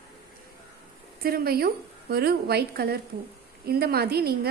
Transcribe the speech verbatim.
திரும்பியும் ஒரு white colour பூ. இந்த மாதிரி நீங்க